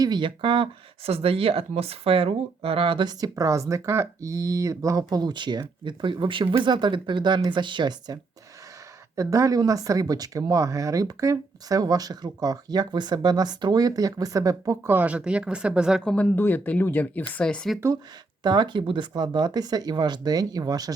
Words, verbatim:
яка создає атмосферу радості, праздника і благополуччя. Відпов... В общем, ви завтра відповідальний за щастя. Далі у нас рибочки, магія, рибки, все у ваших руках. Як ви себе настроїте, як ви себе покажете, як ви себе зарекомендуєте людям і всесвіту, так і буде складатися і ваш день, і ваше життя.